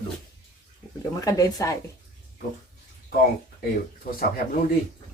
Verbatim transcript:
เดี๋ยวมันกระเด็นใส่กองเอวโทรศัพท์แฮปนู่นดิ